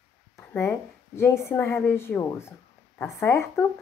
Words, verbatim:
né, de ensino religioso, tá certo?